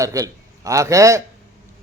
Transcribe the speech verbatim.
ஆக